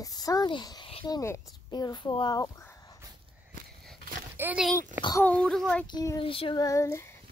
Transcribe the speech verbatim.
The sun, and it's beautiful out. It ain't cold like usual.